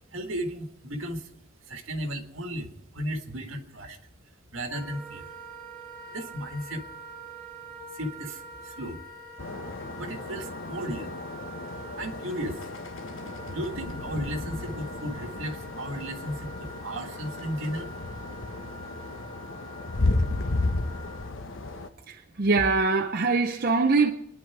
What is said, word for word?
Healthy eating becomes sustainable only when it's built on trust rather than fear. This mindset shift is slow, but it feels more real. I'm curious, do you think our relationship with food reflects our relationship with ourselves in general? Yeah, I strongly